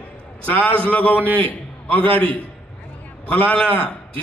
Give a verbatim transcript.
charge लगाउने अगाडि फलाना